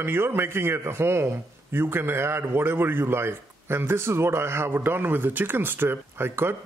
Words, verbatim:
When you're making it at home, you can add whatever you like. And this is what I have done with the chicken strip. I cut